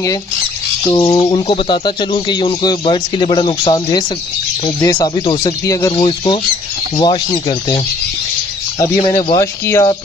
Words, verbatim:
तो उनको बताता चलूँ कि ये उनको बर्ड्स के लिए बड़ा नुकसान दे सक दे साबित हो सकती है अगर वो इसको वॉश नहीं करते हैं। अब ये मैंने वॉश किया।